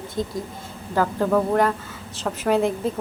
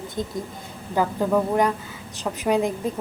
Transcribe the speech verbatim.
ঠিকই ডক্টরবাবুরা সবসময় দেখবে